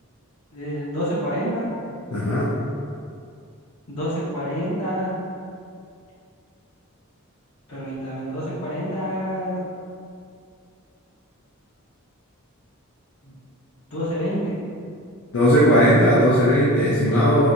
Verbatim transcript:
El doce cuarenta, Ajá. doce cuarenta, permítame, doce cuarenta, doce veinte. Doce cuarenta, doce veinte, estimado.